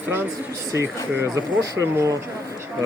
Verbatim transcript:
Транс всіх запрошуємо.